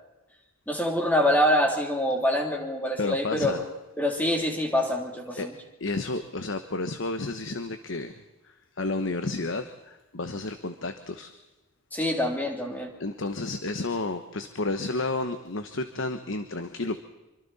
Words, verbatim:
No se me ocurre una palabra así como palanca como para decirlo ahí, pero, pero sí, sí, sí, pasa mucho, pasa mucho. Y eso, o sea, por eso a veces dicen de que a la universidad vas a hacer contactos. Sí, también, también. Entonces eso, pues por ese lado no estoy tan intranquilo.